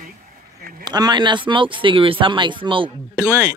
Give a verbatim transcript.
I might not smoke cigarettes. I might smoke blunt.